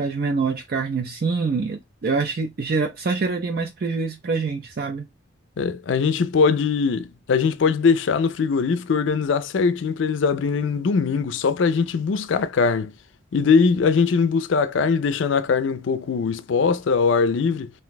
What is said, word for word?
menor de carne assim, eu acho que gera- só geraria mais prejuízo pra gente, sabe? É, a gente pode, a gente pode deixar no frigorífico e organizar certinho para eles abrirem no domingo, só para a gente buscar a carne. E daí a gente não buscar a carne, deixando a carne um pouco exposta ao ar livre.